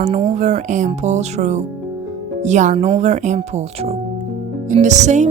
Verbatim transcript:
Yarn over and pull through, yarn over and pull through. In the same